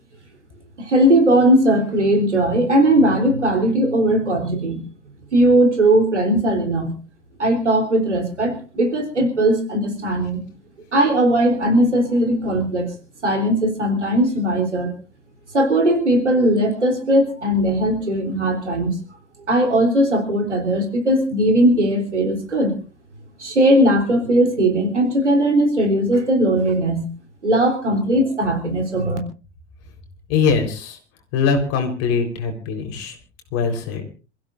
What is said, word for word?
Healthy bonds uh, create joy, and I value quality over quantity. Few true friends are enough. I talk with respect because it builds understanding. I avoid unnecessary conflicts. Silence is sometimes wiser. Supportive people lift the spirits and they help during hard times. I also support others because giving care feels good. Shared laughter feels healing, and togetherness reduces the loneliness. Love completes the happiness overall. Yes, love complete happiness. Well said.